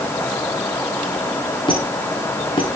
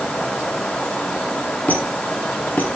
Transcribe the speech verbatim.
(no speech)